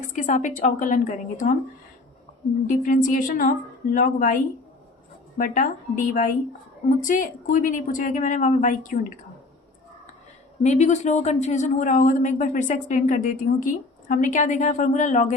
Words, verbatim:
x के सापेक्ष अवकलन करेंगे तो हम डिफ्रेंसिएशन ऑफ लॉग वाई बटा डी वाई, मुझसे कोई भी नहीं पूछेगा कि मैंने वहाँ पे वाई क्यों लिखा। मे भी कुछ लोगों को कन्फ्यूज़न हो रहा होगा तो मैं एक बार फिर से एक्सप्लेन कर देती हूँ कि हमने क्या देखा है, फार्मूला लॉग